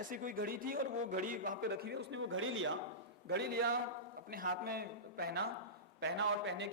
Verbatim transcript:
ऐसी कोई घड़ी थी और वो घड़ी वहाँ पे रखी हुई, उसने वो घड़ी लिया घड़ी लिया अपने हाथ में पहना पहना और पहने